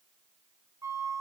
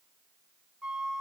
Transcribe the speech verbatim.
(no speech)